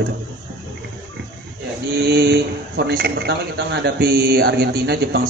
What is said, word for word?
Ya, di formation pertama kita menghadapi Argentina, Jepang